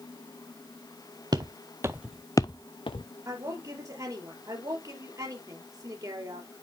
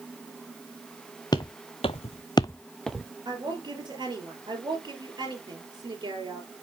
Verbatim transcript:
I won't give it to anyone. I won't give you anything, Snegiryov.